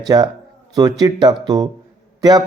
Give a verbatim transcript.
च्या चोचीत टाकतो त्या